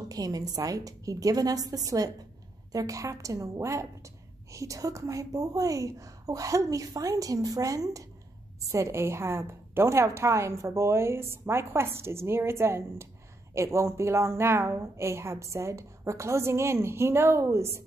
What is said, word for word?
came in sight. He'd given us the slip. Their captain wept. "He took my boy. Oh, help me find him, friend," said Ahab. "Don't have time for boys. My quest is near its end." "It won't be long now," Ahab said. "We're closing in. He knows."